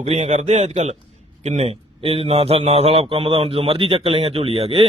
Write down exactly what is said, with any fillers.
ਨੌਕਰੀਆਂ ਕਰਦੇ ਅੱਜ ਕੱਲ ਕਿੰਨੇ ਇਹ ਨਾ ਨਾ ਸਾਲਾ ਕੰਮ ਦਾ ਹੁਣ ਜਦੋਂ ਮਰਜ਼ੀ ਚੱਕ ਲਈਆਂ ਝੋਲੀ ਆ ਕੇ